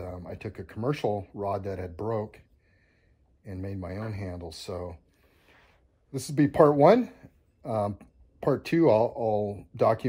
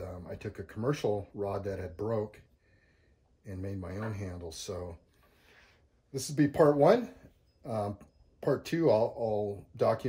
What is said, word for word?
Um, I took a commercial rod that had broke and made my own handles. So this will be part one. Um, part two, I'll, I'll document